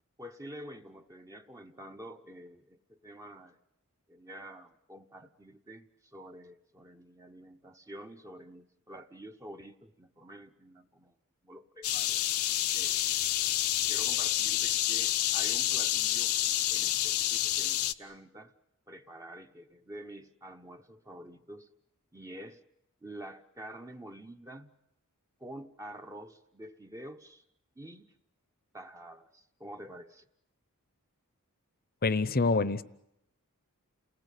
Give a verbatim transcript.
Pues sí, Lewin, como te venía comentando, eh, este tema quería compartirte sobre, sobre mi alimentación y sobre mis platillos favoritos y la forma en, en la como, como los preparo. Eh, Quiero compartirte que hay un platillo en específico que me encanta preparar y que es de mis almuerzos favoritos y es la carne molida con arroz de fideos y tajadas. ¿Cómo te parece? Buenísimo, buenísimo.